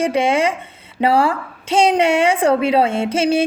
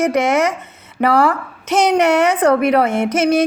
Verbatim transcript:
ဖြစ်တယ်နော်ထင်းတယ်ဆိုပြီးတော့ရင်ထင်းမြင့်